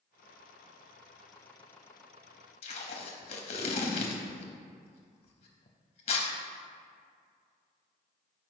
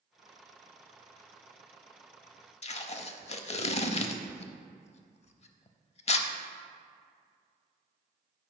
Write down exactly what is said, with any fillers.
(no speech)